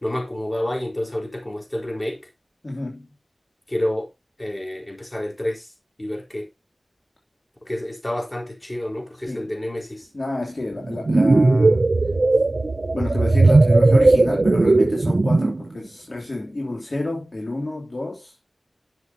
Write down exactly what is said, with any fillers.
no me acomodaba y entonces ahorita como está el remake, uh-huh. quiero eh, empezar el tres y ver qué. Porque está bastante chido, ¿no? Porque sí. es el de Nemesis. No, es que la, la, la... Bueno, te voy a decir la trilogía original, pero realmente son cuatro, porque es Resident Evil cero, el uno, dos